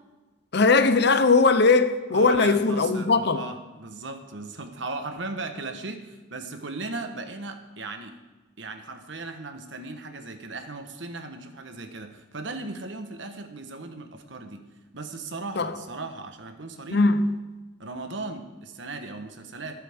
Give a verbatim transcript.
هيجي في الاخر وهو اللي ايه؟ وهو اللي هيفوز او البطل. اه بالظبط بالظبط، حرفيا بقى كلاشيه، بس كلنا بقينا يعني يعني حرفيا احنا مستنيين حاجه زي كده، احنا مبسوطين ان احنا بنشوف حاجه زي كده، فده اللي بيخليهم في الاخر بيزودوا من الافكار دي. بس الصراحه طب الصراحه عشان اكون صريح، رمضان السنه دي او المسلسلات